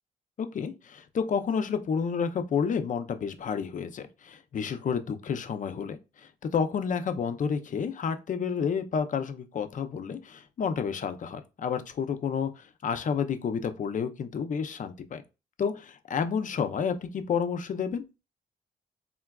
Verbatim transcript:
ওকে। তো কখনো আসলে পুরনো লেখা পড়লে মনটা বেশ ভারী হয়ে যায়, বিশেষ করে দুঃখের সময় হলে। তো তখন লেখা বন্ধ রেখে হাঁটতে বেরোলে বা কারোর সঙ্গে কথা বললে মনটা বেশ হালকা হয়। আবার ছোট কোনো আশাবাদী কবিতা পড়লেও কিন্তু বেশ শান্তি পায়। তো এমন সময় আপনি কি পরামর্শ দেবেন?